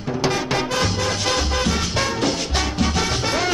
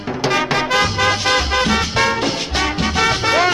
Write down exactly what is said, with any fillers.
(no speech)